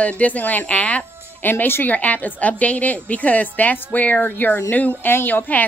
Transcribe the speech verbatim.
the Disneyland app and make sure your app is updated, because that's where your new annual pass